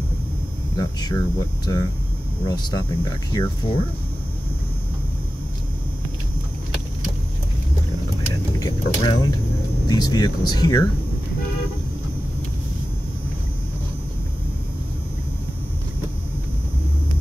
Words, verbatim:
Not sure what uh, we're all stopping back here for. I'm going to go ahead and get around these vehicles here.